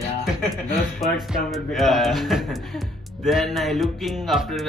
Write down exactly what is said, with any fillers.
Yeah, those perks come with the company. Then I looking after